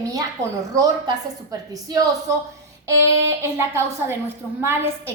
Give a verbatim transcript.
con horror casi supersticioso, eh, es la causa de nuestros males,